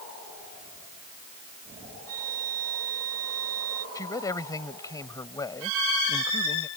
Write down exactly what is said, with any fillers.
She read everything that came her way, including